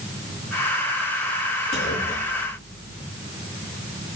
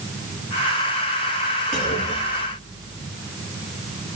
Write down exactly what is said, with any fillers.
(no speech)